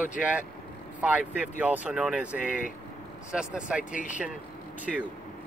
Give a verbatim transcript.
Jet five fifty, also known as a Cessna Citation two.